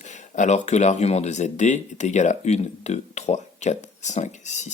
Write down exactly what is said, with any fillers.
alors que l'argument de Z D est égal à un, deux, trois, quatre, cinq, six,